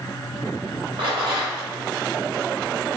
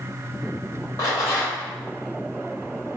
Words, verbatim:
(no speech)